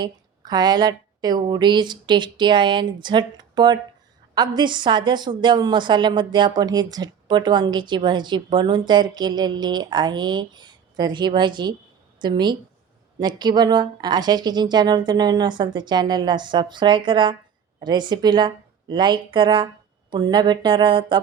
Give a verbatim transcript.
खायला तेवढीच टेस्टी आहे आणि झटपट अगदी साध्या सुध्या मसाल्यामध्ये आपण ही झटपट वांग्याची भाजी बनवून तयार केलेली आहे. तर ही भाजी तुम्ही नक्की बनवा. आशाच किचन चॅनलवर तुम्ही नवीन असाल तर चॅनलला सबस्क्राईब करा, रेसिपीला लाईक करा. पुन्हा भेटणार आहोत